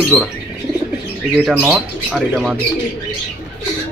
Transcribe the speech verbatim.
জোড়া। এই যে এটা নর আর এটা মাদি।